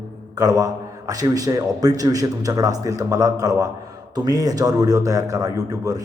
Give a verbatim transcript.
कळवा. असे विषय ऑब्बिटचे विषय तुमच्याकडे असतील तर मला कळवा. तुम्ही ह्याच्यावर व्हिडिओ तयार करा यूट्यूबवर